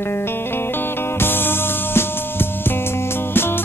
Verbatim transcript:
(no speech)